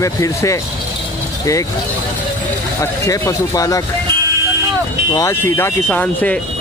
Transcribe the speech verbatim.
वे फिर से एक अच्छे पशुपालक तो आज सीधा किसान से